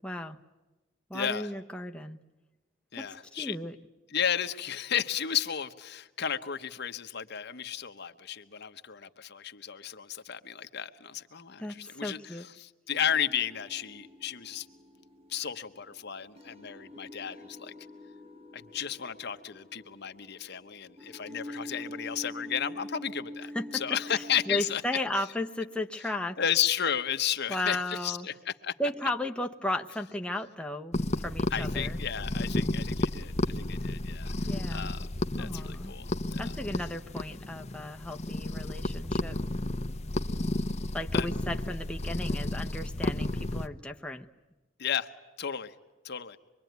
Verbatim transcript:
Wow. Water Yeah. your garden. That's Yeah, she cute. Yeah, it is cute. She was full of kinda quirky phrases like that. I mean, she's still alive, but she when I was growing up, I felt like she was always throwing stuff at me like that, and I was like, "Oh, wow, That's interesting." Which so cute. is the irony being that she she was this social butterfly and and married my dad, who's like, "I just wanna talk to the people in my immediate family, and if I never talk to anybody else ever again, I'm I'm probably good with that." So, They it's say like opposites attract. It's true, it's true. It's Wow. true. They probably both brought something out, though, from each I think other. yeah, I think I think they did. I think they did, yeah. Yeah. Uh, that's really Aw. cool. That's, like, Yeah. another point of a healthy relationship. Like we Uh said from the beginning, is understanding people are different. Yeah, totally, totally.